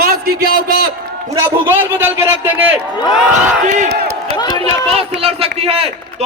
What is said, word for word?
बास की क्या औकात, पूरा भूगोल बदल के रख देंगे। जब चिड़िया बास से लड़ सकती है तो